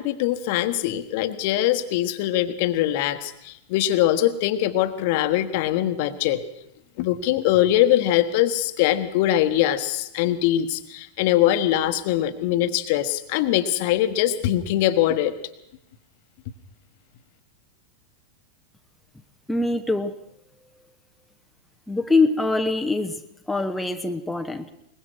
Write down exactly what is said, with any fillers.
Be too fancy, like just peaceful where we can relax. We should also think about travel time and budget. Booking earlier will help us get good ideas and deals and avoid last minute, minute stress. I'm excited just thinking about it. Me too. Booking early is always important.